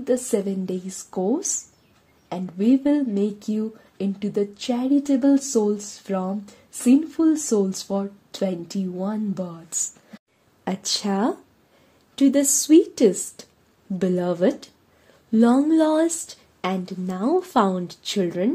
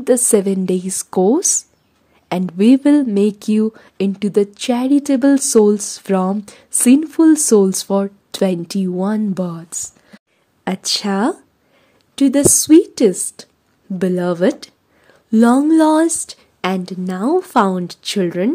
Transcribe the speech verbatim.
the seven days course, and we will make you into the charitable souls from sinful souls for twenty-one births. Acha, to the sweetest, beloved, long lost and now found children,